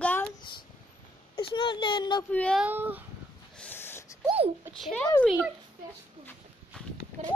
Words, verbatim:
Guys, it's not the end of real. Ooh, a cherry.